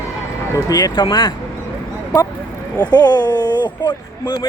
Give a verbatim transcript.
ดูพีเอสเข้ามาป๊อปโอ้โหมือไม่